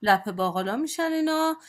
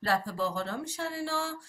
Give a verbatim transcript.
لپه باقلا میشن اینا.